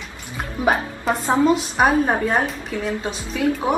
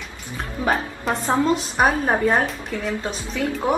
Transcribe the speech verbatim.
Vale, pasamos al labial quinientos cinco.